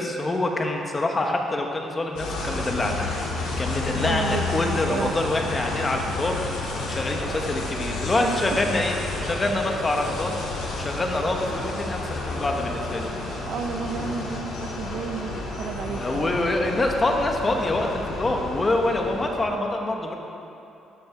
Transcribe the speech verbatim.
بس هو كان صراحه حتى لو كان ظالم نفسه كان مدلعنا كان مدلعنا كل رمضان واحنا قاعدين على الفطار شغالين مسلسل الكبير. دلوقتي شغلنا ايه؟ شغلنا مدفع رمضان، شغلنا راغب، الاثنين نفس بعض بالنسبه لي. والناس فاضيه، ناس فاضيه وقت الفطار، ولا ومدفع رمضان برضه